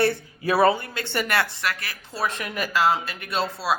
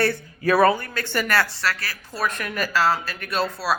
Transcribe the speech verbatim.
You're only mixing that second portion um, indigo for